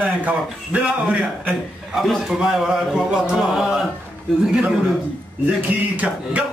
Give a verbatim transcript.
كبر بلا أوريا الله فما وراك والله طلع ذكيك